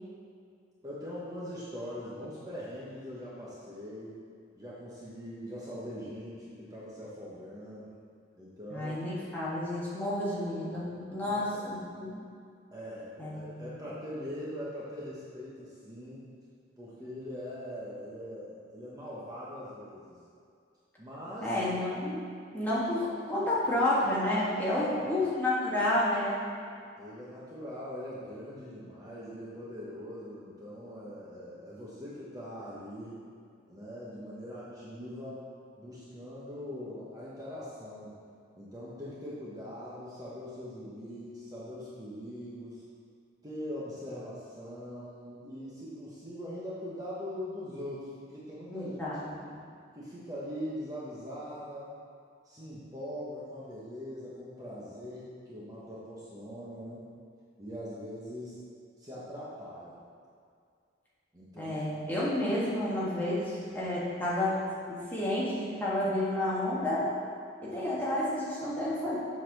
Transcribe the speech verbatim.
Eu tenho algumas histórias, bons perrengues eu já passei, já consegui, já salvei gente que estava se afogando. Ai, Então, nem fala, gente, morro de medo. Nossa, é, é, é, é para ter medo, é para ter respeito, sim, porque ele é, ele é, ele é malvado às vezes. Mas, é, não, não por conta própria, né? Porque é o curso natural, né? ele é natural, ele é grande demais, ele é poderoso, então é, é, é você que está ali, né, de maneira ativa, buscando a interação. Então tem que ter cuidado, saber os seus limites, saber os perigos, ter observação e, se possível, ainda cuidar do- dos outros, porque tem muita gente Exato. que fica ali desavisada, se empolga com a beleza, com o prazer que o mar proporciona, né? E às vezes se atrapalha. Então, É, eu mesma, uma vez, estava ciente de que estava vindo na onda, e tem até horas que a gente não tem